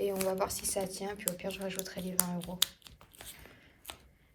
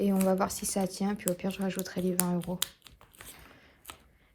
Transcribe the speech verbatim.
Et on va voir si ça tient. Puis au pire, je rajouterai les vingt euros.